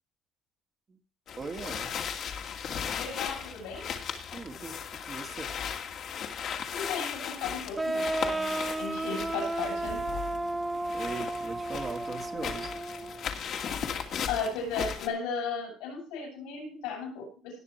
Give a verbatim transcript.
Oi, Ana. Tudo bem? Tudo. E você? Tudo bem, vou falar um pouco. A gente fez cada parte, né? Eita, vou te falar, eu tô ansioso. Ah, pois é, mas uh, eu não sei, eu tô meio irritada um pouco.